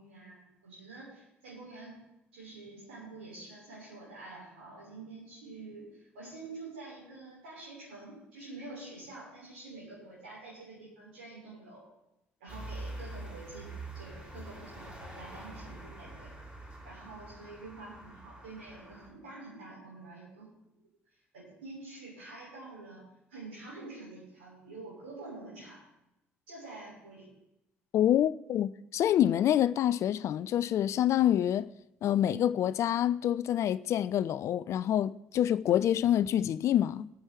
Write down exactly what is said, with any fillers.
公园，我觉得在公园就是散步也是算是我的爱好。我今天去，我现在住在一个大学城，就是没有学校，但是是每个国家在这个地方捐一栋楼，然后给各个国际就各个不同的来帮助面对。然后所以绿化很好，对面有一个很大很大的公园，有个湖。我今天去拍到了很长很长的一条鱼，有我胳膊那么长，就在湖里。哦，所以你们那个大学城就是相当于，呃，每个国家都在那里建一个楼，然后就是国际生的聚集地吗？